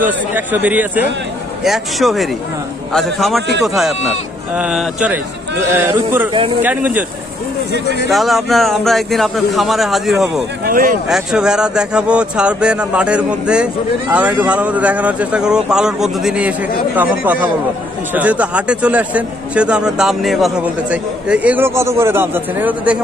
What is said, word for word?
একশো ভেরি আছে। একশো ভেরি। আচ্ছা, খামারটি কোথায় আপনার? চরে রূপপুর কেরানীগঞ্জ। তাহলে আপনার আমরা একদিন আপনার খামারে হাজির হব, একশো ভেড়া দেখাবো, ছাড়বেন মাঠের মধ্যে, আমরা একটু ভালো মতো দেখানোর চেষ্টা করবো, পালন পদ্ধতি নিয়ে এসে তখন কথা বলবো। যেহেতু হাটে চলে আসছেন সেহেতু আমরা দাম নিয়ে কথা বলতে চাই। এগুলো কত করে দাম চাচ্ছেন? এগুলো তো দেখে